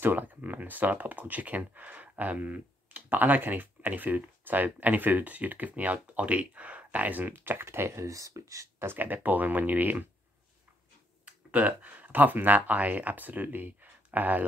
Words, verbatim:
still like and still like popcorn chicken. Um, but I like any any food. So any food you'd give me, I'd, I'd eat. That isn't jacket potatoes, which does get a bit boring when you eat them. But apart from that, I absolutely uh,